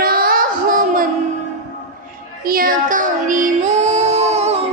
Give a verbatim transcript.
Rahman ইয়া কারিম